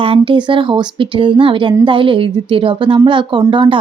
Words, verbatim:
Sanitiser ഹോസ്പിറ്റലിൽ നിന്ന് അവരെന്തായാലും എഴുതി തരും. അപ്പോൾ നമ്മൾ അത് കൊണ്ടുപോകേണ്ട